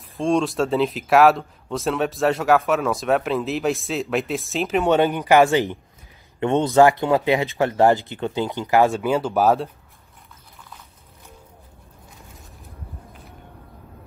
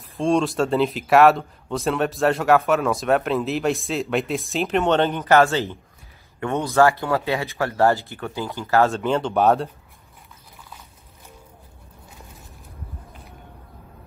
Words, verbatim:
furo, está danificado, você não vai precisar jogar fora não. Você vai aprender e vai, ser, vai ter sempre morango em casa aí. Eu vou usar aqui uma terra de qualidade aqui que eu tenho aqui em casa, bem adubada.